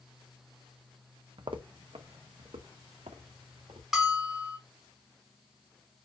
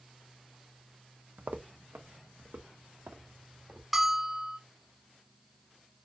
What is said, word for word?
(no speech)